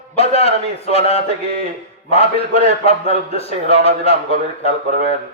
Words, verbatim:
বাজার আমি সোয়ানা থেকে মাহফিল করে পাবনার উদ্দেশ্যে রওনা দিলাম। গভীর খেয়াল করবেন।